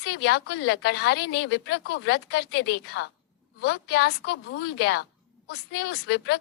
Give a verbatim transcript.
से व्याकुल लकड़हारे ने विप्र को व्रत करते देखा। वह प्यास को भूल गया। उसने उस विप्र